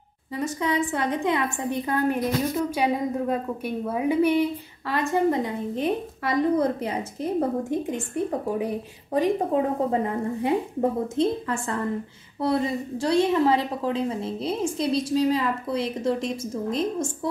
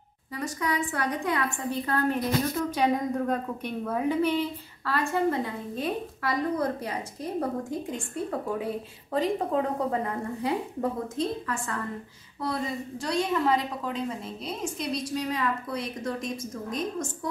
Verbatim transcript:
नमस्कार, स्वागत है आप सभी का मेरे YouTube channel Durga cooking world में। आज हम बनाएंगे आलू और प्याज के बहुत ही क्रिस्पी पकोड़े और इन पकोड़ों को बनाना है बहुत ही आसान। और जो ये हमारे पकोड़े बनेंगे इसके बीच में मैं आपको एक दो टिप्स दूंगी, उसको